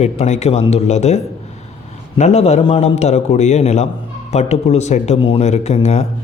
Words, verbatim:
விற்பனைக்கு வந்துள்ளது. நல்ல வருமானம் தரக்கூடிய நிலம். பட்டுப்புழு செட்டு மூணு இருக்குங்க.